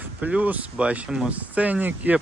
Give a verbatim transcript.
Плюс, бачимо сценіки.